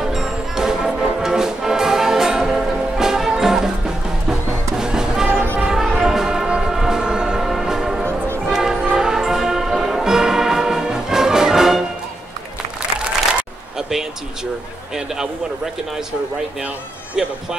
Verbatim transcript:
Band teacher, and uh, we want to recognize her right now. We have a plaque